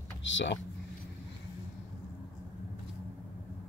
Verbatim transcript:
So